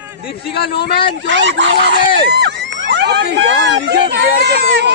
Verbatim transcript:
দীপশিখা নোম্যান জল গোল হবে। আপনি নিজে প্লেয়ারকে